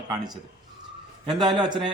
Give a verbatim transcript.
കാണിച്ചത്. എന്തായാലും അച്ഛനെ